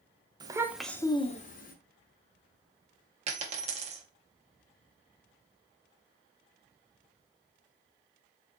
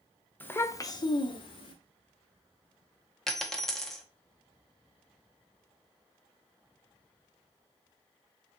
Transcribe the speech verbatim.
Puppy.